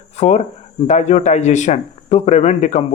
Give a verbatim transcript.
four, diazotization to prevent decomposition.